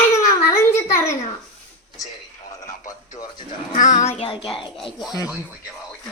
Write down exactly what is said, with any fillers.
நான் வரைஞ்சு தரேனா? சரி, உனக்கு நான் பத்து வரைஞ்சு தரேன். ஆ ஓகே ஓகே ஓகே. ஓகேவா? ஓகே.